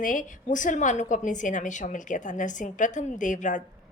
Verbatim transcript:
ने मुसलमानों को अपनी सेना में शामिल किया था। नरसिंह प्रथम देवराज